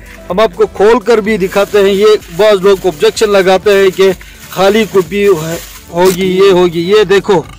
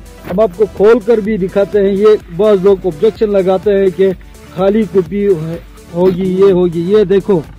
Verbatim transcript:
हम आपको खोल कर भी दिखाते हैं। ये बहुत लोग ऑब्जेक्शन लगाते हैं कि खाली कुप्पी होगी, ये होगी। ये देखो